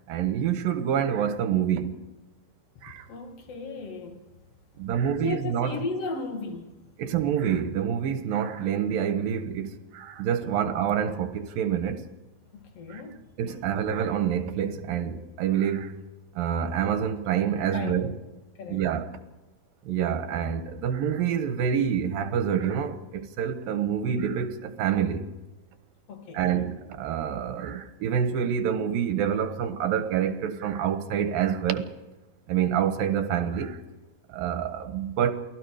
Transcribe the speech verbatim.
and you should go and watch the movie. Okay. The So movie is it's a not, series or movie? it's a movie. The movie is not lengthy. I believe it's just one hour and forty-three minutes. Okay. It's available on Netflix and I believe uh, Amazon Prime as well. Prime. Correct. Yeah, yeah, and the movie is very haphazard, you know. Itself, the movie depicts a family, Okay. and uh, eventually the movie develops some other characters from outside as well. I mean, outside the family, uh, but